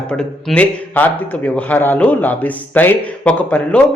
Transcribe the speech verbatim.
పడుతుంది. ఆర్థిక వ్యవహారాలు లాభిస్తాయి. ఒక పనిలో